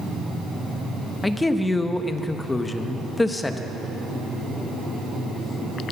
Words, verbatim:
I give you, in conclusion, the setting.